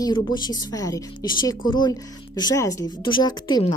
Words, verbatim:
робочій сфері. І ще й король жезлів, дуже активна.